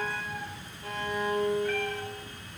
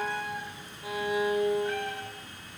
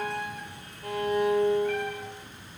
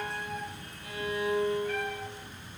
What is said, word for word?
(no speech)